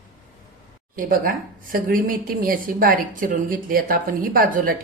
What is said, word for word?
हे बघा, सगळी मेथी मी अशी बारीक चिरून घेतली. आता आपण ही बाजूला